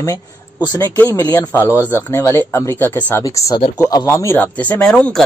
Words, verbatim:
में उसने कई मिलियन फॉलोअर्स रखने वाले अमेरिका के साबिक सदर को अवामी राब्ते से महरूम कर